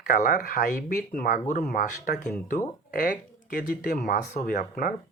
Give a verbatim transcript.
colour hybrid মাগুর মাছটা কিন্তু এক কেজিতে মাছ হবে আপনার